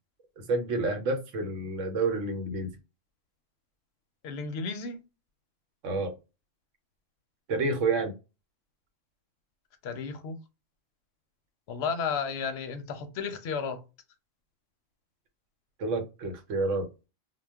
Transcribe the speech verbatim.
سجل أهداف في الدوري الإنجليزي. الانجليزي. اه، تاريخه يعني. في تاريخه. والله انا يعني انت حط لي اختيارات. قلت لك اختيارات.